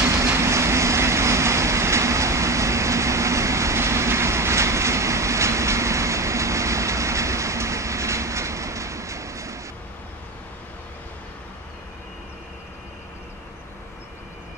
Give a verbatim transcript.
(no speech)